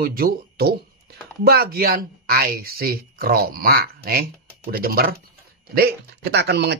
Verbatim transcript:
tujuh tuh bagian I C chroma nih udah jember. Jadi kita akan mengecek